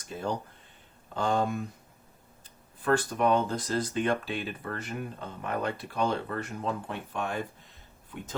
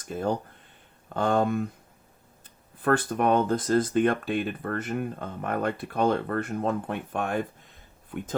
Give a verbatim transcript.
scale. Um, first of all, this is the updated version. Um, I like to call it version one point five. If we tilt